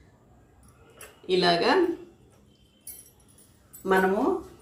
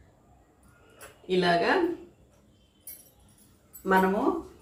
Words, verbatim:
ఇలాగా మనము